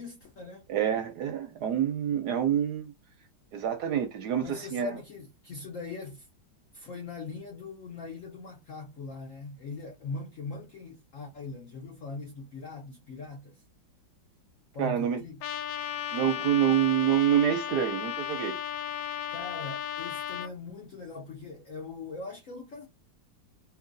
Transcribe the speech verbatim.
É, é, é um, é um, exatamente, digamos Mas você assim, sabe é, que, que isso daí é- foi na linha do, na Ilha do Macaco lá, né? A Ilha Monkey, Monkey Island. Já ouviu falar nisso do pirata, dos piratas? cara, Point não and me, click? não, não, não, não me é estranho, nunca joguei. Cara, esse também é muito legal, porque é o, eu acho que é o Lucas.